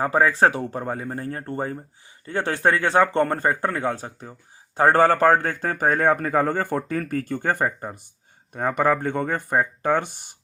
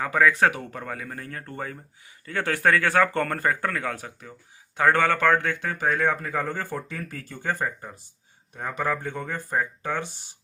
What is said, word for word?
यहाँ पर एक्स है तो ऊपर वाले में नहीं है, टू वाई में, ठीक है। तो इस तरीके से आप कॉमन फैक्टर निकाल सकते हो। थर्ड वाला पार्ट देखते हैं। पहले आप निकालोगे फोर्टीन पी क्यू के फैक्टर्स, तो यहाँ पर आप लिखोगे फैक्टर्स